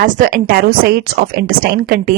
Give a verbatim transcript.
as the enterocytes of intestine contain